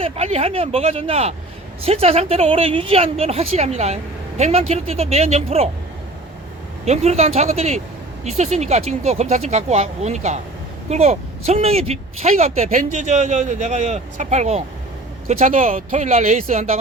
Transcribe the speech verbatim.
빨리 하면 뭐가 좋냐, 세차 상태를 오래 유지하는 건 확실합니다. 백만 킬로 때도 매연 영 퍼센트 영 퍼센트 한 차가들이 있었으니까 지금 또 검사증 갖고 와, 오니까. 그리고 성능이 비, 차이가 없대. 벤츠 저, 저, 저 내가 저 사백팔십 그 차도 토요일날 레이스 한다고